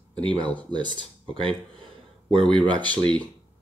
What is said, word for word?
an email list, okay, where we were actually